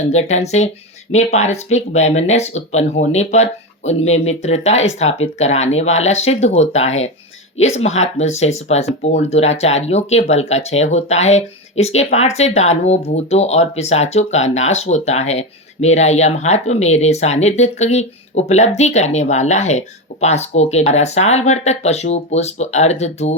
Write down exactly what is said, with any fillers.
संगठन से में पारस्परिक वैमनस्य उत्पन्न होने पर उनमें मित्रता स्थापित कराने वाला सिद्ध होता है। इस महात्म से संपूर्ण दुराचारियों के बल का क्षय होता है। इसके पाठ से दानवों, भूतों और पिशाचों का नाश होता है। मेरा यह महात्म मेरे सानिध्य की उपलब्धि करने वाला है। उपासकों के द्वारा साल भर तक पशु, पुष्प, अर्ध, धूप